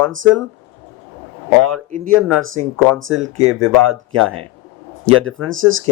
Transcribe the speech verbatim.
council और Indian nursing council के विवाद क्या हैं या डिफरेंसेस क्या